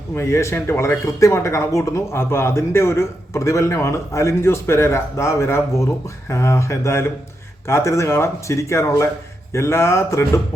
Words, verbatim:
ഏഷ്യാനെറ്റ് വളരെ കൃത്യമായിട്ട് കണക്കൂട്ടുന്നു. അപ്പോൾ അതിൻ്റെ ഒരു പ്രതിഫലനമാണ് അലിൻ ജോസ് പെരേര ദാ വരാൻ പോകുന്നു. എന്തായാലും കാത്തിരുന്ന് കാണാം. ചിരിക്കാനുള്ള എല്ലാ ത്രെഡും